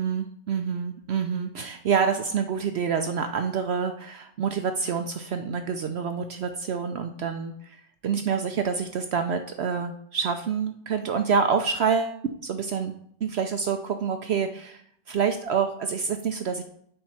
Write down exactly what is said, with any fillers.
Mhm, mhm, mhm. Ja, das ist 'ne gute Idee, da so 'ne andere Motivation zu finden, 'ne gesündere Motivation. Und dann bin ich mir auch sicher, dass ich das damit, äh, schaffen könnte. Und ja, aufschreiben, so bisschen vielleicht auch so gucken, okay, vielleicht auch also, es ist jetzt nicht so, dass ich